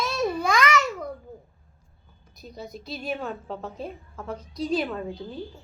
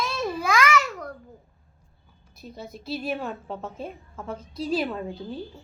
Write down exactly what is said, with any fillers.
ঠিক আছে, কি দিয়ে মারবে পাপাকে? পাপাকে কি দিয়ে মারবে তুমি?